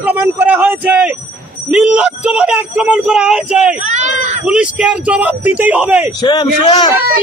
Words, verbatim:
আক্রমণ করা হয়েছে, নির্লজ্জভাবে আক্রমণ করা হয়েছে, পুলিশকে জবাব দিতেই হবে।